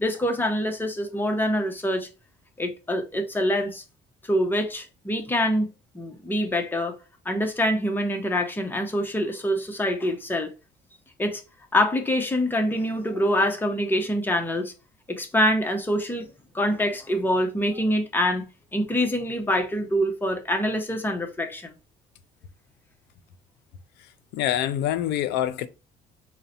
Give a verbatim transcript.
Discourse analysis is more than a research, it, uh, it's a lens through which we can be better, understand human interaction and social so society itself. Its application continue to grow as communication channels expand and social context evolve, making it an increasingly vital tool for analysis and reflection. Yeah, and when we arch-